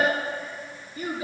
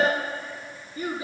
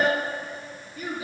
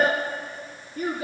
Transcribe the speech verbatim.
You